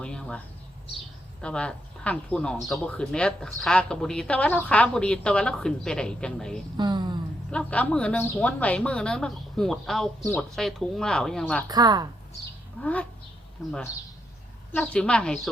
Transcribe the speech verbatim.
ยังวะแต่ว่าทางผู้น้องก็บ่ขึ้นเนี้ยขาก็บ่ดีแต่ว่าเราขาบ่ดีแต่ว่าเราขึ้นไปได้จังได๋อืมเราก็เอามือนึงโหนไว้มือนึงแล้วหูดเอาหูดใส่ถุงแล้วยังวะค่ะจังว่าเราสิมาให้